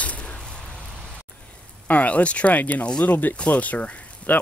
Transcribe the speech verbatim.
Alright, let's try again a little bit closer. That